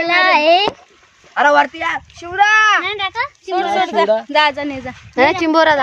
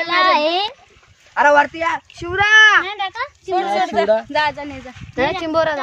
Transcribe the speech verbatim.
अरे वरती या शिवरा नाही का सोड सोड जा जा ने जा चिंबोरा